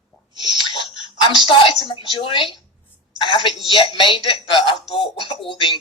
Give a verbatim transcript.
I'm starting to make jewellery. I haven't yet made it, but I've bought all the